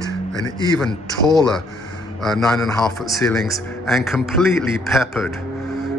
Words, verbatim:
and even taller uh, nine and a half foot ceilings, and completely peppered